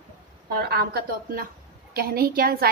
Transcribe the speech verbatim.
और आम का तो अपना कहने ही क्या